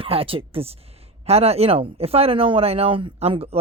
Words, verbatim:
Patrick, because had I, you know, if I'd have known what I know, I'm like.